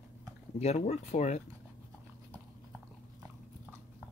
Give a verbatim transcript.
You gotta work for it.